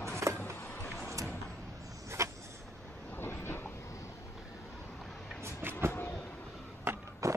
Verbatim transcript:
(no speech)